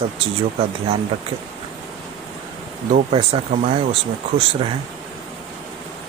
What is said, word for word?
सब चीज़ों का ध्यान रखें, दो पैसा कमाएं उसमें खुश रहें।